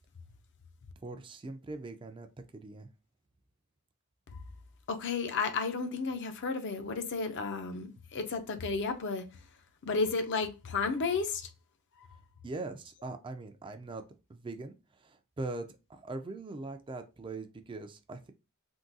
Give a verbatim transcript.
Por siempre vegana taquería. Okay, I, I don't think I have heard of it. What is it? Um, it's a taqueria, but but is it like plant-based? Yes, uh, I mean, I'm not vegan, but I really like that place because I think